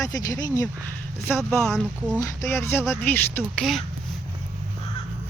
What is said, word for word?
двадцять гривень за банку, то я взяла дві штуки.